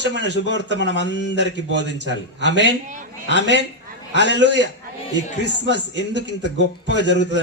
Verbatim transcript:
శుభవార్త మనం అందరికి బోధించాలి. ఆమేన్ ఆమేన్ హల్లెలూయా. ఈ క్రిస్మస్ ఎందుకు ఇంత గొప్పగా జరుగుతుంది